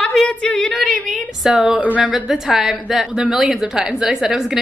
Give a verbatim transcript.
happy it's you, you know what I mean? So remember the time that, the millions of times that I said I was gonna